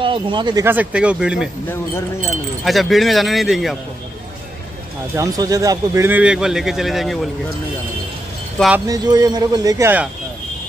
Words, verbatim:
घुमा के दिखा सकते हैं वो भीड़ में? उधर नहीं जाने देंगे। अच्छा, भीड़ में जाने नहीं देंगे आपको? अच्छा, हम सोचे थे आपको भीड़ में भी एक बार लेके चले जाएंगे बोल के। उधर नहीं जाने देंगे। तो आपने जो ये मेरे को लेके आया